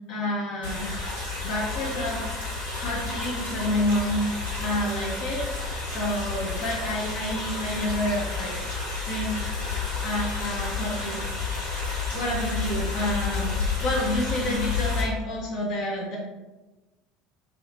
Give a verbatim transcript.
Uh, that's like a hard to eat because my mom uh, likes it. So, but I I I never like drink uh, uh coffee. What about you? Um, well, you say that you don't like also the the